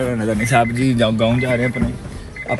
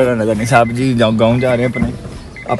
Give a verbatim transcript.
नजर नहीं साहब जी गाँव जा रहे हैं अपने